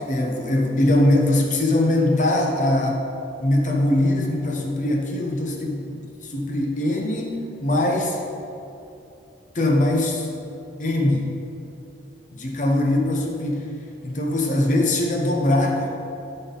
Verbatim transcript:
é, é, ele aumenta, você precisa aumentar a, o metabolismo para suprir aquilo, então você tem que suprir N mais T mais M de caloria para suprir. Então você às vezes chega a dobrar